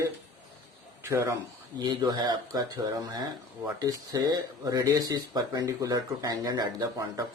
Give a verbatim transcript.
theorem, ये जो है आपका थ्योरम है, व्हाट इज से radius is perpendicular to tangent at the point of